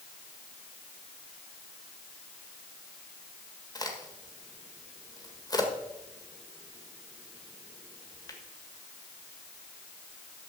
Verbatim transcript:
(no speech)